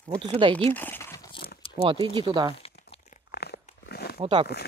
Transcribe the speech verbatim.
Вот и сюда иди. Вот, иди туда. Вот так вот.